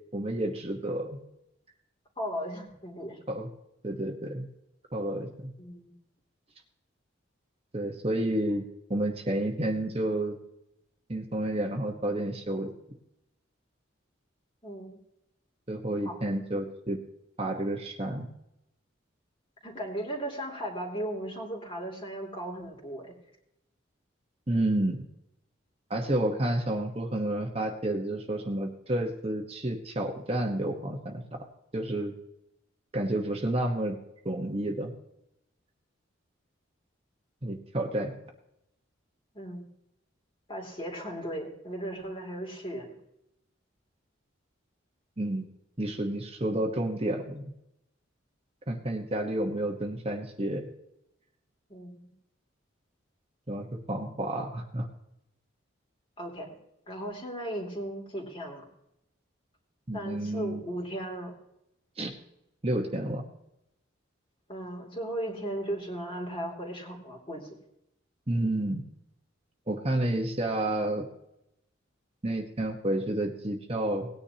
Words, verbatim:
我们也值得犒劳一下自己。犒，对对对，犒劳一下。嗯，对，所以我们前一天就轻松一点，然后早点休息，嗯，最后一好，天就去爬这个山。感感觉这个山海拔比我们上次爬的山要高很多哎。嗯，而且我看小红书很多人发帖子，就说什么这次去挑战硫磺山啥，就是感觉不是那么容易的，你挑战一下。嗯，把鞋穿对，没准上面还有雪呢。嗯，你说你说到重点了，看看你家里有没有登山鞋，嗯主要是防滑。，OK。然后现在已经几天了？已三四经五天了。六天了。嗯，最后一天就只能安排回程了，估计。嗯，我看了一下那天回去的机票，